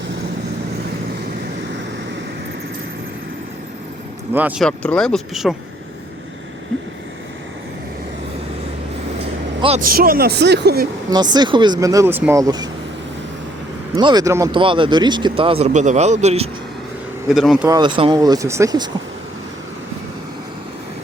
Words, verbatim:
У нас що, тролейбус пішов? От що на Сихові? На Сихові змінилось мало. Ну, відремонтували доріжки та зробили велодоріжку. Відремонтували саму вулицю Сихівську.